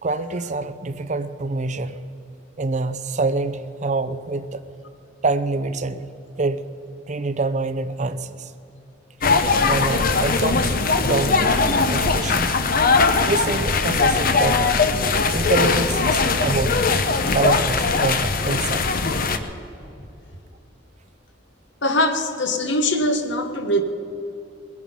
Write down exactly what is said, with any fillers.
Qualities are difficult to measure in a silent hall with time limits and pre- predetermined answers. When exams don't expectations, this emphasizes that intelligence is about balance and insight. Perhaps the solution is not to re-